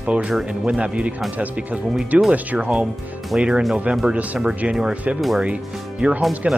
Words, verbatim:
exposure and win that beauty contest, because when we do list your home later in November, December, January, February, your home's going to